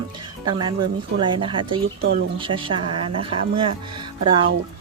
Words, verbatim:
ดังนั้นเวอร์มิคูไลต์นะคะจะยุบตัวลงช้าๆนะคะเมื่อเรา